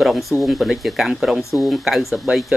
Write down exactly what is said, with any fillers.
krong suông và nơi chỉ cam krong suông cay sập bay cho